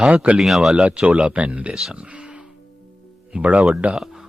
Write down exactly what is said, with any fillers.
आ कलियां वाला चोला पहनते सन, बड़ा वड्डा